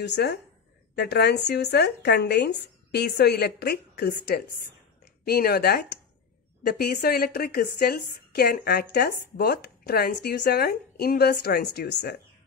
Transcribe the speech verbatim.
The transducer contains piezoelectric crystals. We know that the piezoelectric crystals can act as both transducer and inverse transducer.